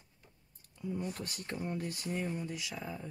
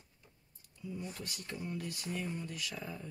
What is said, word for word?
On montre aussi comment dessiner le monde des chats.